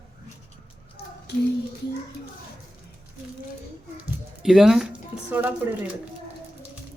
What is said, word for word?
ಇದೇನೆ ಸೋಡಾ ಪುಡಿ ರೀ.